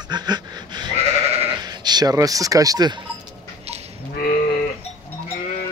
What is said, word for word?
Şerefsiz kaçtı.